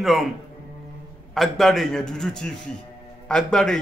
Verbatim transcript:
Agbára èèyàn dúdú T V agbára